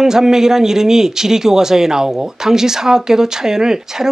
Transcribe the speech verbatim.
산맥이란 이름이 지리교과서에 나오고 당시 사학계도 차연을 차량